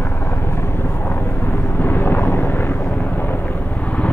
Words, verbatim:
(no speech)